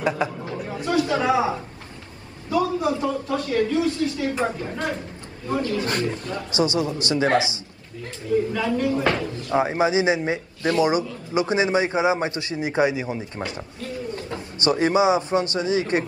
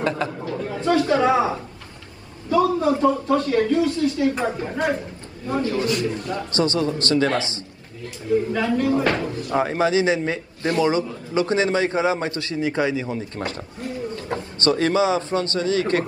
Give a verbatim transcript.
そしたらどんどんと都市へ流出していくわけやないのにいるんですか。そうそう住んでます。何年ぐらいですか。あ今にねんめでも 6, 6年前から毎年にかい日本に来ました。そう今フランスに結構